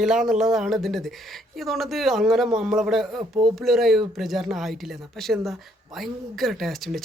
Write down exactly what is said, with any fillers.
ഇല്ല എന്നുള്ളതാണ് ഇതിൻ്റെത്. ഇതുകൊണ്ടത് അങ്ങനെ നമ്മളവിടെ പോപ്പുലറായി പ്രചാരണം ആയിട്ടില്ല. പക്ഷെ എന്താ ഭയങ്കര ടേസ്റ്റ് ഉണ്ട്.